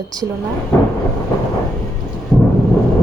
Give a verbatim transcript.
ছিল না।